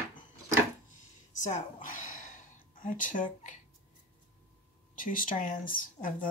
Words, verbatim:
So I took two strands of the